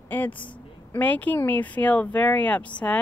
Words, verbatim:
It's making me feel very upset.